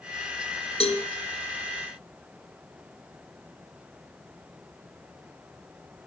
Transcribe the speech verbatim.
(no speech)